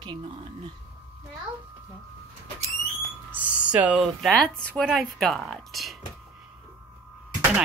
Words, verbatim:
on. No. So that's what I've got.